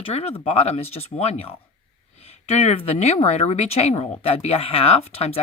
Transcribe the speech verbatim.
derivative of the bottom is just one, y'all. Derivative of the numerator would be chain rule. That'd be a half times